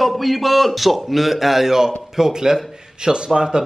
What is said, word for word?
People! Så, nu är jag påklädd. Kör svarta